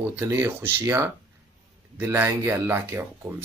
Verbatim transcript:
उतनी खुशियां दिलाएंगे अल्लाह के हुक्म